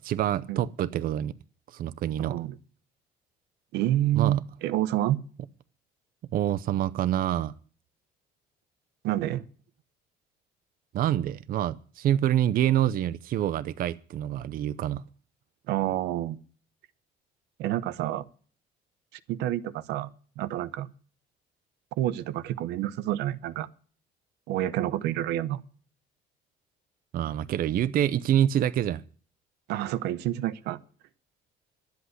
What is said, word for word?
一番トップってことに、その国の。えー、まあ、え、王様王様かな。なんでなんでまあ、シンプルに芸能人より規模がでかいっていうのが理由かな。ああ。え、なんかさ、しきたりとかさ、あとなんか、工事とか結構めんどくさそうじゃないなんか、公のこといろいろやんの。まあ、まあけど言うて一日だけじゃん。ああ、そっか、一日だけか。